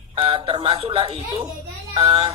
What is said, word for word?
uh, termasuklah itu uh,